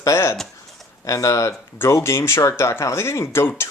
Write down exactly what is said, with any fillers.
bad. And uh, go game shark dot com. I think I can go to